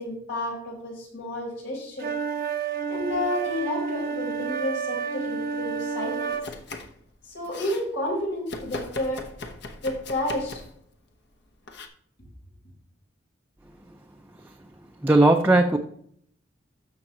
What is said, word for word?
impact of a small gesture, and uh, the latter would invade subtly through silence. So even confidence lifted with courage. The laugh track